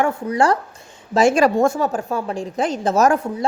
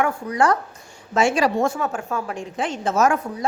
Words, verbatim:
வாரம் ஃபுல்லாக பயங்கர மோசமாக பெர்ஃபார்ம் பண்ணியிருக்கேன். இந்த வாரம் ஃபுல்லாக